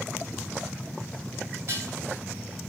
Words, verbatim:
(no speech)